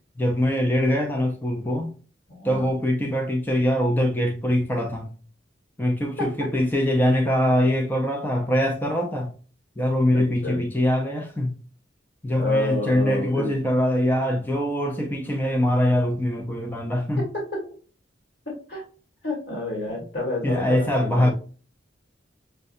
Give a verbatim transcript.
जब मैं लेट गया था ना स्कूल को, तब वो पीटी का टीचर यार उधर गेट पर ही खड़ा था। मैं चुप चुप के पीछे से जाने का ये कर रहा था, प्रयास कर रहा था। यार वो मेरे पीछे अच्छा। पीछे ही आ गया। जब मैं चढ़ने की ओ, कोशिश कर रहा था यार, जोर से पीछे मेरे मारा यार उसने मेरे को एक डंडा। अरे यार तब ऐसा फिर होता है ऐसा भाग, मतलब।